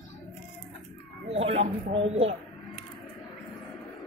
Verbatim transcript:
我諗錯喎。